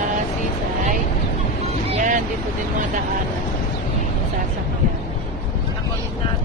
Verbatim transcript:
Uh, seaside. Yan, dito din mga daanan. Sasakyan. Ako